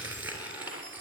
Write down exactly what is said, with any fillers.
(no speech)